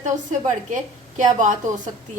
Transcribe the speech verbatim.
तो उससे बढ़ के क्या बात हो सकती है।